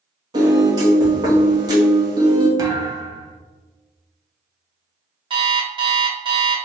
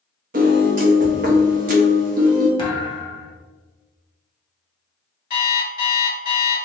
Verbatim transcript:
(no speech)